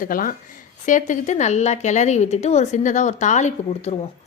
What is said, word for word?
சேர்த்துக்கலாம். சேர்த்துக்கிட்டு நல்லா கிளறி விட்டுட்டு ஒரு சின்னதாக ஒரு தாளிப்பு கொடுத்துருவோம்.